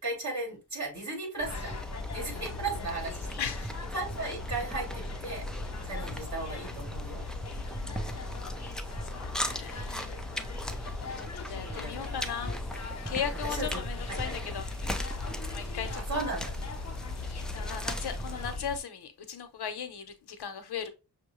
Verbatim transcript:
回チャレンジ、違う、ディズニープラスじゃん。ディズニープラスの話して、関西一回入ってみて、チャレンジした方がいいと思うよ。じゃあやってみようかな。契約もちょっとめんどくさいんだけど、もう一回ちょっと。そうなんだ。この夏休みにうちの子が家にいる時間が増える